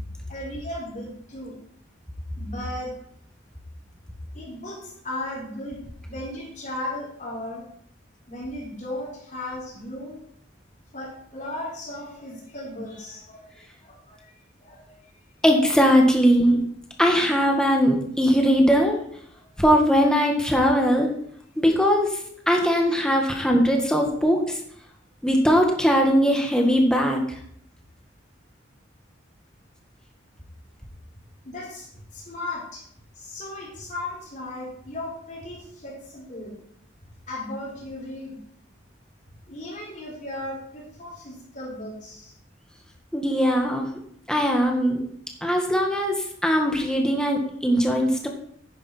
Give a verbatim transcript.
I read a book too, but if books are good when you travel or when you don't have room for lots of physical books. Exactly. I have an e reader for when I travel because I can have hundreds of books without carrying a heavy bag. That's smart. So it sounds like you're pretty flexible about your read, even if you prefer physical books. Yeah, I am. As long as I'm reading and enjoying stuff.